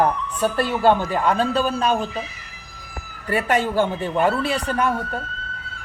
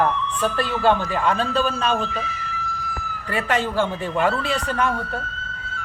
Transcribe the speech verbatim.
सतयुगामध्ये आनंदवन नाव होतं, त्रेतायुगामध्ये वारुणी असं नाव होतं,